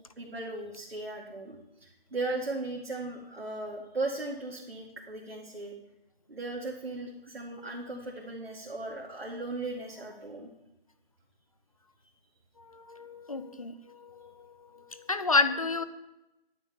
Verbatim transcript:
people who stay at home. They also need some uh, person to speak, we can say. They also feel some uncomfortableness or a loneliness at home. Okay. And what do you